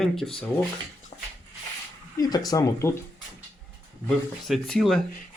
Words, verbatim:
все ок. І так само тут все ціле,